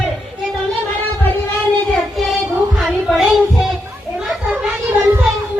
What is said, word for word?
કે તમે મારા પરિવારને જે અત્યારે દુઃખ આવી પડેલું છે એમાં સહભાગી બનશો.